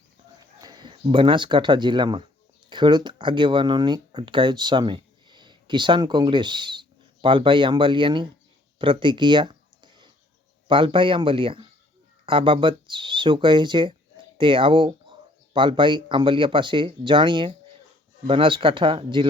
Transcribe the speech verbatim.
બનાસકાંઠા જિલ્લામાં ખેડૂત આગેવાનોની અટકાયત સામે કિસાન કોંગ્રેસ પાલભાઈ આંબલિયાની પ્રતિક્રિયા. પાલભાઈ આંબલિયા આ બાબત શું કહે છે તે આવો પાલભાઈ આંબલિયા પાસે જાણીએ. બનાસકાંઠા જિલ્લા